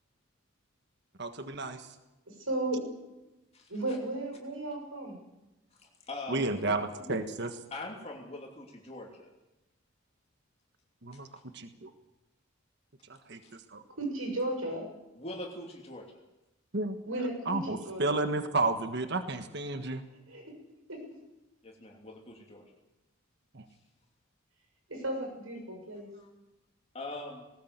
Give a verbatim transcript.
Oh, to be nice. So, where where where y'all from? We in Um, Dallas, Texas. I'm from Willacoochee, Georgia. Mama Coochie. Bitch, I hate this uncle. Coochie, Georgia. Willacoochee, Georgia. Willacoochee, I'm gonna spill in this closet, bitch. I can't stand you. Yes, ma'am. Willacoochee, Georgia. It sounds like a beautiful place. Um,